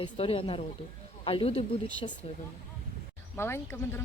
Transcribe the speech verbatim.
історія народу, а люди будуть щасливими. Маленькими